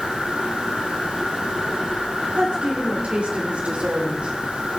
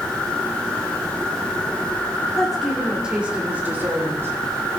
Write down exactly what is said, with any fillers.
Let's give him a taste of his dessert.